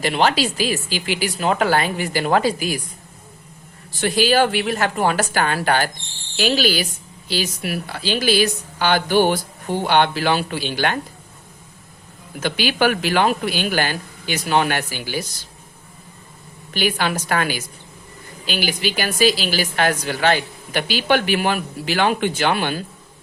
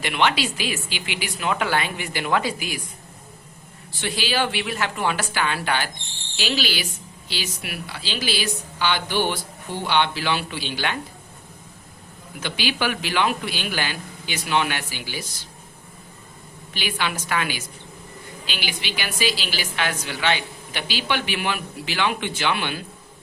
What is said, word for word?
Then what is this? If it is not a language, then what is this? So here we will have to understand that English is English are those who are belong to England. The people belong to England is known as English. Please understand it. English, we can say English as well, right? The people belong to German